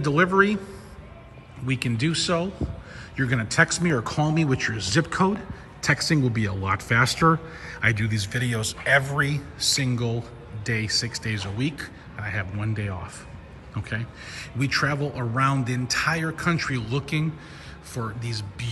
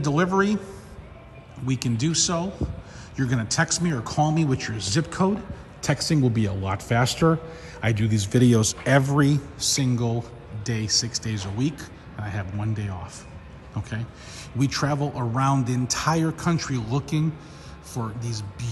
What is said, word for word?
delivery, we can do so. You're gonna text me or call me with your zip code. Texting will be a lot faster. I do these videos every single day, six days a week, and I have one day off, okay? We travel around the entire country looking for these beautiful